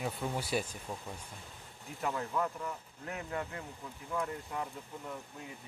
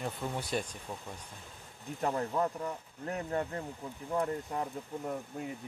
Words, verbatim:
E o frumusețe focul ăsta. Dita mai vatra, lemne avem în continuare, să ardă până mâine.